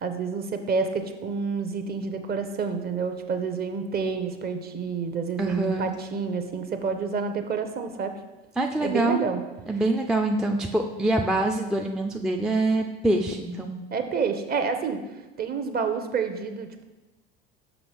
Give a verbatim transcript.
Às vezes você pesca, tipo, uns itens de decoração, entendeu? Tipo, às vezes vem um tênis perdido, às vezes vem um Aham. patinho, assim, que você pode usar na decoração, sabe? Ah, que É bem legal. legal. É bem legal, então. Tipo, e a base do alimento dele é peixe, então. É peixe. É, assim, tem uns baús perdidos, tipo,